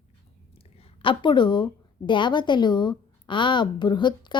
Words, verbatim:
అప్పుడు దేవతలు ఆ బృహత్కార